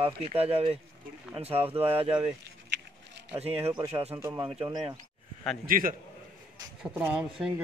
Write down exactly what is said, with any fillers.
ਸਾਫ਼ ਕੀਤਾ ਜਾਵੇ, ਇਨਸਾਫ ਦਿਵਾਇਆ ਜਾਵੇ। ਅਸੀਂ ਇਹੋ ਪ੍ਰਸ਼ਾਸਨ ਤੋਂ ਮੰਗ ਚਾਹੁੰਦੇ ਹਾਂ। ਹਾਂਜੀ ਜੀ ਸਰ। ਸਤਨਾਮ ਸਿੰਘ